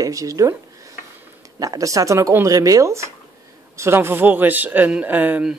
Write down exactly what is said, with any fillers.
Eventjes doen. Nou, dat staat dan ook onder in beeld. Als we dan vervolgens een um,